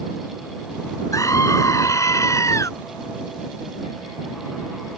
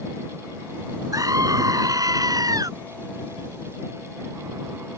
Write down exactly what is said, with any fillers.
(no speech)